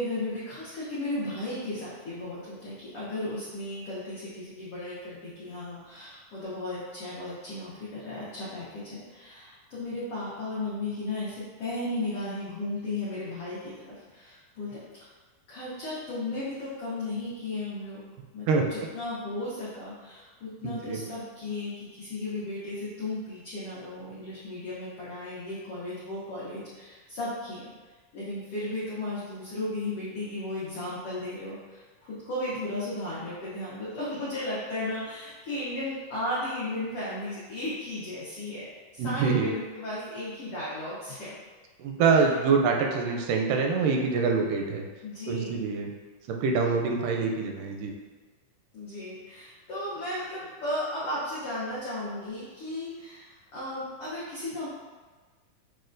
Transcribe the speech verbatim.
घर में ख़ास करके मेरे भाई के साथ ये बहुत होता है कि अगर उसने गलती से किसी की बड़ाई कर दी कि हाँ, वो तो बहुत अच्छा है, बहुत अच्छी नौकरी कर रहा है, अच्छा पैकेज है। तो मेरे पापा और मम्मी की ना ऐसे पैनी निगाहें घूमती हैं मेरे भाई की तरफ। बोलते हैं, "खर्चा तुमने भी तो कम नहीं किए हम लोग। मतलब जितना हो सका उतना तो जी। सब किए कि किसी के भी बेटे से तुम पीछे ना रहो, इंग्लिश मीडियम में पढ़ाएँ, ये कॉलेज, वो कॉलेज, सब किए। लेकिन फिर भी तुम आज दूसरों की ही बेटी की वो एग्ज़ाम्पल दे रहे हो। खुद को भी थोड़ा सुधारने पे ध्यान दो।" तो मुझे लगता है ना कि इंडियन आधी इंडियन फैमिलीज़ एक ही जैसी है। सारी जी, लोगों के पास एक ही डायलॉग्स हैं। उनका जो डाटा ट सेंटर है ना, वो एक ही जगह लोकेट है, तो जी, इसीलिए सबकी डाउनलोडिंग फाइल एक ही जगह है। जी। जी। तो मैं मतलब अ, अब आपसे जानना चाहूँगी कि अ, अगर किसी का